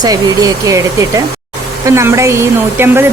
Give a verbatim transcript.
video ഒക്കെ എടുത്തിട്ട് ഇപ്പം നമ്മുടെ ഈ നൂറ്റമ്പത്